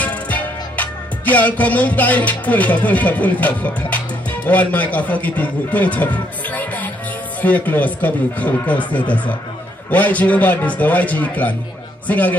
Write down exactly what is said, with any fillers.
Girl, come out there. Pull it up, pull it up, pull it up. One mic a fucking thing. Pull it up. Stay close, come in, come, come, stay us up. Y G, you got this, the Y G clan. Sing again.